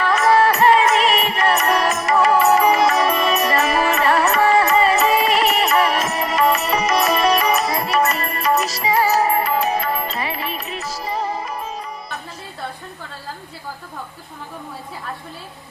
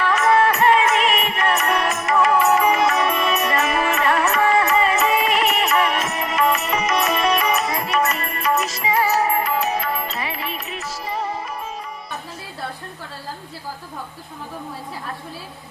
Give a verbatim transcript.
আপনাদের দর্শন করালাম যে কত ভক্ত সমাগম হয়েছে। আসলে